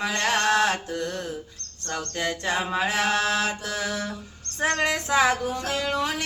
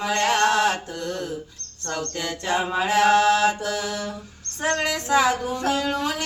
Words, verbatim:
मळ्यात सवत्याच्या मळ्यात सगळे साधू मिळून